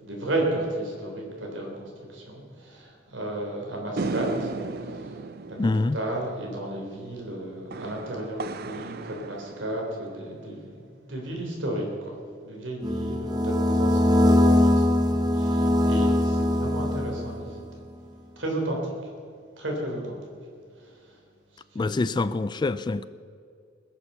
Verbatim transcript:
des vraies parties historiques, pas des reconstructions, euh, à Mascate, la capitale, mmh. et dans les villes euh, à l'intérieur du pays, près de Mascate, des, des, des villes historiques, quoi, des vieilles villes, peut-être des anciennes. Et c'est vraiment intéressant à visiter. Très authentique, très très authentique. Bah, c'est ça qu'on cherche, hein.